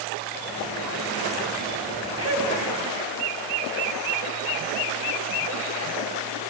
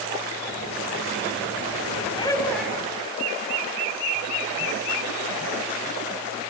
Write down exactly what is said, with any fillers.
(no speech)